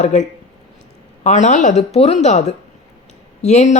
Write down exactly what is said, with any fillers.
ஆனால் அது பொருந்தாது. ஏன்னா